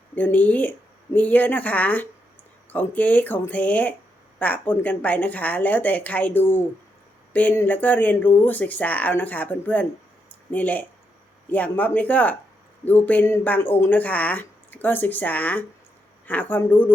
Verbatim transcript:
เดี๋ยวนี้มีเยอะนะคะของเก๊ของแท้ปะปนกันไปนะคะแล้วแต่ใครดูเป็นแล้วก็เรียนรู้ศึกษาเอานะคะเพื่อนๆนี่แหละอย่างม็อบนี่ก็ดูเป็นบางองค์นะคะก็ศึกษาหาความรู้